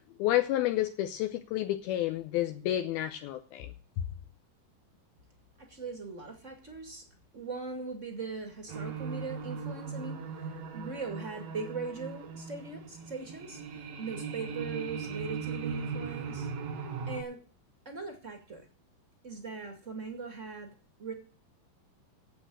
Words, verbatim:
Why flamingo specifically became this big national thing? Actually, there's a lot of factors. One would be the historical media influence. I mean, Rio had big radio stadiums, stations, newspapers, later T V influence. And another factor is that Flamengo had re-